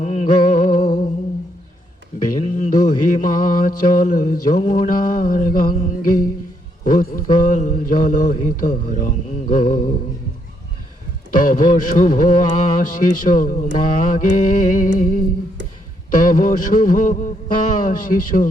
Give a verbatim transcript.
বিন্দু হিমাচল যমুনার গঙ্গে উৎকল জলহিত রঙ্গ তব শুভ আশিস মাগে তব শুভ আশিস